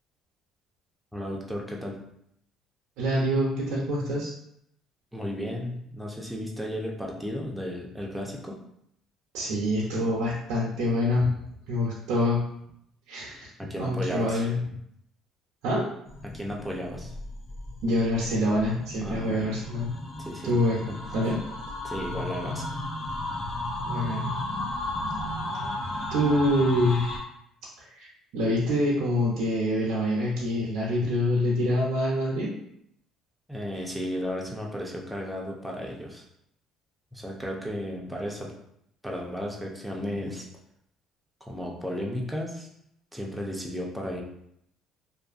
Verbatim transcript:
Hola doctor, ¿qué tal? Hola Diego, ¿qué tal? ¿Cómo estás? Muy bien. No sé si viste ayer el partido del el clásico. Sí, estuvo bastante bueno. Me gustó ¿A quién ambos apoyabas? jugadores. ¿Ah? ¿A quién apoyabas? Yo al Barcelona, siempre apoyo al Ah, Barcelona. sí, sí. ¿Tú eh, también? Sí, igual al Barça. Bueno. ¿Tú lo viste de como que de la manera que el árbitro le tiraba más al Madrid? Eh, sí, la verdad se me pareció cargado para ellos. O sea, creo que varias, ap- perdón, varias acciones como polémicas siempre decidió para ahí.